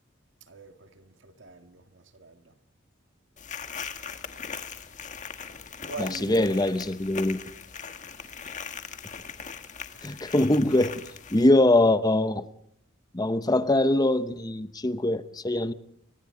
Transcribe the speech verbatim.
Avere qualche un fratello, una sorella. Beh, si vede, dai, che sei figlio voluto. Comunque, io ho, ho un fratello di cinque sei anni